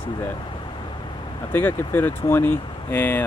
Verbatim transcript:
See that? I think I can fit a twenty, and